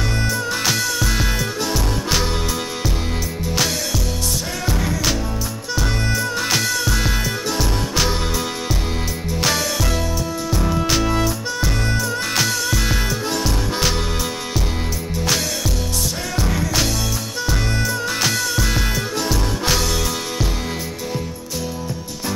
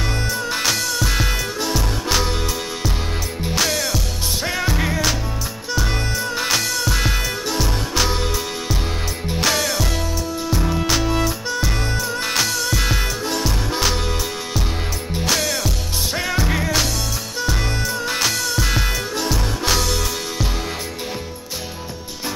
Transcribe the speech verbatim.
(no speech)